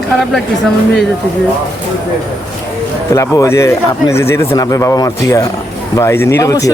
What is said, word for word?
খারাপ লাগতেছে আমার মেয়ে যেতেছে। তাহলে আপু যে আপনি যে যেতেছেন আপনার বাবা মার থেকে বা এই যে নীরবে